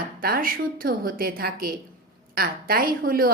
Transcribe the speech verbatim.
তা শুদ্ধ হতে থাকে, আর তাই হলো